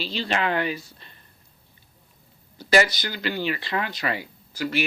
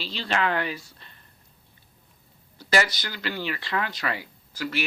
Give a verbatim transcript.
You guys, that should have been in your contract to be